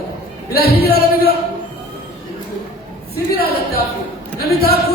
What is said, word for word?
Bila hijira na bila sivira la tafi na mitaku